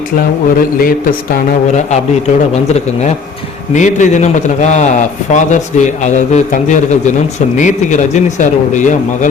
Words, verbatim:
ஒரு லேட்டஸ்டான ஒரு அப்டேட்டோடு வந்திருக்குங்க. நேற்றைய தினம் பார்த்தீங்கன்னாக்கா ஃபாதர்ஸ் டே, அதாவது தந்தையர்கள் தினம். ஸோ நேற்றுக்கு ரஜினி சாருடைய மகள்